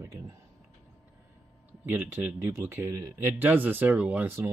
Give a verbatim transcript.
I can get it to duplicate it. It does this every once in a while.